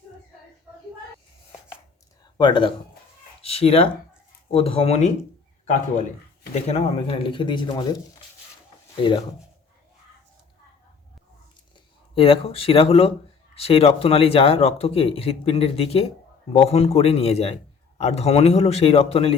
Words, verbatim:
পরেরটা দেখো, শিরা ও ধমনী কাকে বলে? দেখে নাও, আমি এখানে লিখে দিয়েছি তোমাদের। এই দেখো, এই দেখো শিরা হলো সেই রক্তনালী যা রক্তকে হৃৎপিণ্ডের দিকে বহন করে নিয়ে যায়, আর ধমনী হলো সেই রক্তনালী